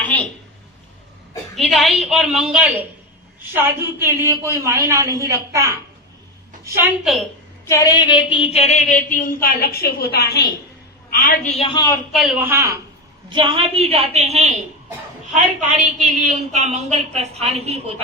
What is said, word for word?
है। विदाई और मंगल साधु के लिए कोई मायना नहीं रखता। संत चरे वेती चरे वेती उनका लक्ष्य होता है। आज यहाँ और कल वहाँ, जहाँ भी जाते हैं हर कार्य के लिए उनका मंगल प्रस्थान ही होता